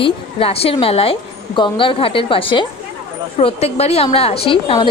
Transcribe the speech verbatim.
রাসের মেলায় গঙ্গার ঘাটের পাশে প্রত্যেকবারই আমরা আসি আমাদের